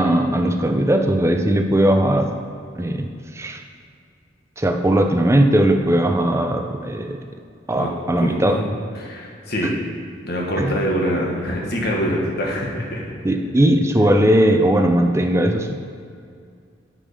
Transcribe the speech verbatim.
a los carbohidratos. Ahí sí le puede bajar, eh, sea paulatinamente o le puede bajar eh, a, a la mitad. Sí, te voy a cortar de una. Sí, carbohidratos. Y, y súbale, o bueno, mantenga esos